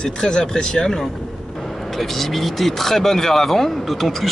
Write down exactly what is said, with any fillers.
C'est très appréciable. La visibilité est très bonne vers l'avant, d'autant plus